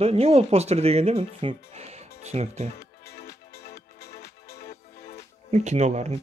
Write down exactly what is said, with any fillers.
Не ол постер дегенде мен түсінікті. Киноларын